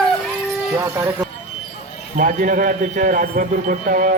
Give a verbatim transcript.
या कार्यक्रम माजी नगराध्यक्ष राजबहादूर गोट्टावर